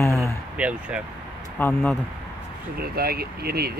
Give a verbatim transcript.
He. B uçağı. Anladım. Burada daha yeniydi.